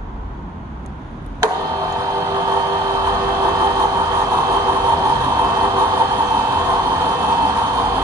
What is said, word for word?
(no speech)